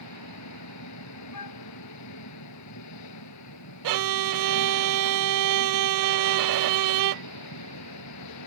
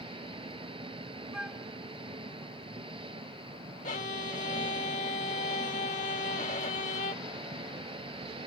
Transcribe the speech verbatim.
(no speech)